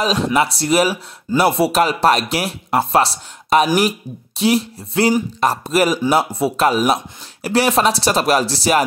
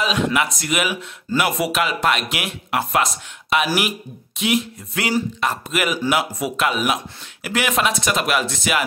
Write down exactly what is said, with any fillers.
naturel nan vocal pa gen en face. Ani qui vin après nan vocal là. Eh bien fanatique ça t'a pral dit c'est